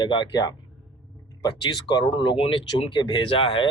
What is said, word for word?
जगह क्या पच्चीस करोड़ लोगों ने चुन के भेजा है।